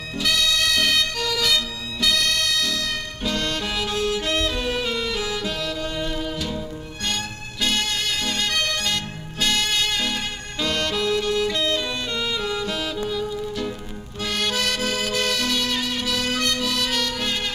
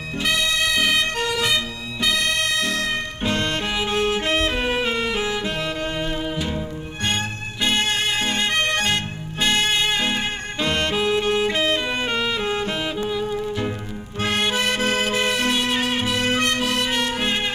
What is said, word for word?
(no speech)